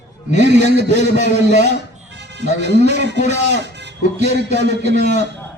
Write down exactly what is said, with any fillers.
ನೀರು ಹೆಂಗ್ ಭೇದ ಭಾವ ಇಲ್ಲ. ನಾವೆಲ್ಲರೂ ಕೂಡ ಹುಕ್ಕೇರಿ ತಾಲೂಕಿನ